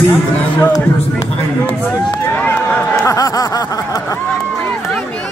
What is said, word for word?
see, and I'm what the person behind me can see.